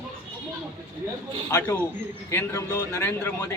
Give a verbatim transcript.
అటు కేంద్రంలో నరేంద్ర మోదీ